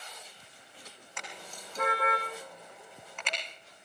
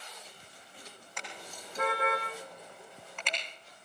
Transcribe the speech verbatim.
(no speech)